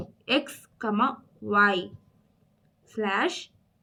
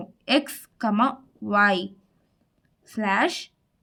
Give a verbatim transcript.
x, y slash